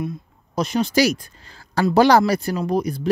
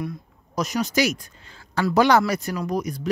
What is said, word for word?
Osun State, and Bola Ahmed Tinubu is